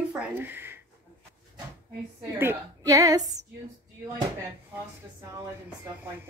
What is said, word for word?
Friend. Hey Sarah. The, yes. Do you, do you like that pasta salad and stuff like that?